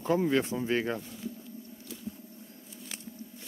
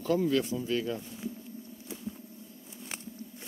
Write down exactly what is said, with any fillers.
Kommen wir vom Weg ab.